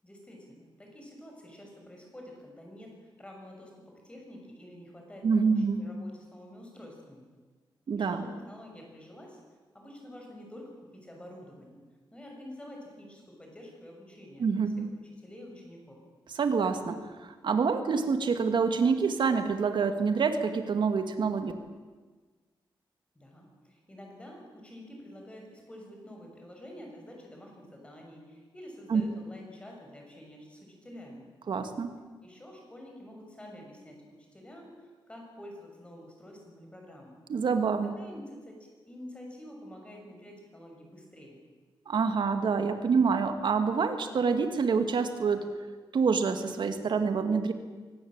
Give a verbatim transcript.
Действительно, такие ситуации часто происходят, когда нет равного доступа к технике или не хватает помощи при Мгм. работе с новыми устройствами. И чтобы Да. технология прижилась, обычно важно не только купить оборудование, но и организовать техническую поддержку и обучение для всех Мгм. учителей и учеников. Согласна. А бывают ли случаи, когда ученики сами предлагают внедрять какие-то новые технологии? Да. Иногда ученики предлагают использовать новые приложения для сдачи домашних заданий или создают Мгм. онлайн-чаты для общения с учителями. Классно. Еще школьники могут сами объяснять учителям, как пользоваться новым устройством или программой. Забавно. Такая инициати- инициатива помогает внедрять технологии быстрее. Ага, да, я понимаю. А бывает, что родители участвуют тоже со своей стороны во внедрении?